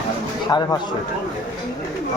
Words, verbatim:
সাড়ে পাঁচশো।